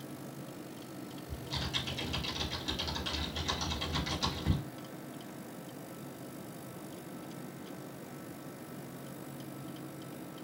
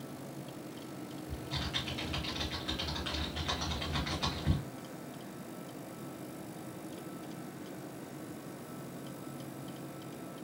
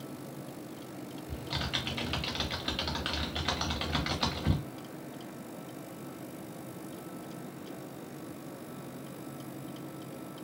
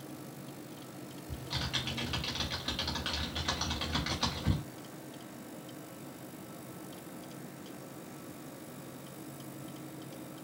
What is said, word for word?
(no speech)